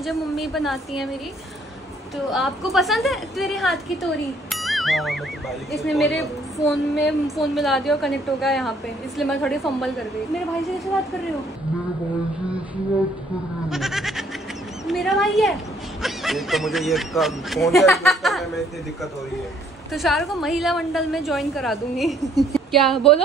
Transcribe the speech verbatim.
जो मम्मी बनाती है मेरी, तो आपको पसंद है तेरे हाथ की तोरी? हाँ, इसने मेरे फोन में फोन मिला दिया और कनेक्ट हो गया यहाँ पे, इसलिए मैं थोड़ी फंबल कर गई। मेरे भाई से कैसे बात कर रहे हो? मेरे भाई से कैसे बात कर रहे हो? मेरा भाई है। एक तो मुझे ये फोन यूज़ करने में इतनी दिक्कत हो रही है, तो शाहरुख को महिला मंडल में ज्वाइन करा दूंगी। क्या बोलो?